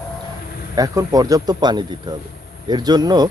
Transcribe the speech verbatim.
এখন পর্যাপ্ত পানি দিতে হবে। এর জন্য